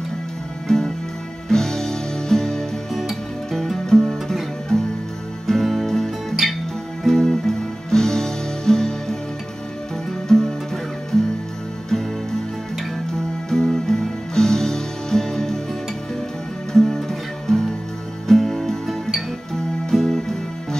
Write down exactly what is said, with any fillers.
(no speech)